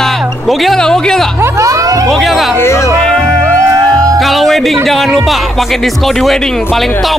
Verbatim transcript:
Gue gila nggak? Gue gila nggak? Gue gila nggak? Kalau wedding jangan lupa pakai disco di wedding paling top.